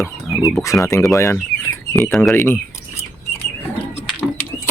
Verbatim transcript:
Bubuksan natin kabayan. Ini tanggal ini.